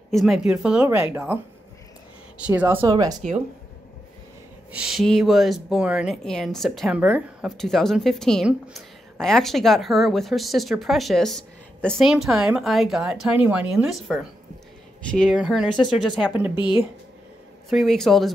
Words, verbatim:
is my beautiful little ragdoll. She is also a rescue. She was born in September of two thousand fifteen. I actually got her with her sister Precious at the same time I got Tiny Whiny and Lucifer. She, her and her sister just happened to be three weeks old as